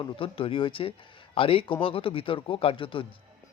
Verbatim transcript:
নতুন তৈরি হয়েছে। আর এই ক্রমাগত বিতর্ক কার্যত